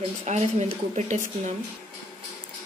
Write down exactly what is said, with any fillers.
ఆరతి ఎందుకు పెట్టేసుకుందాం.